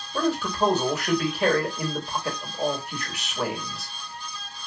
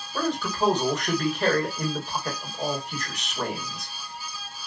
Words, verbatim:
Burns' proposal should be carried in the pocket of all future swains.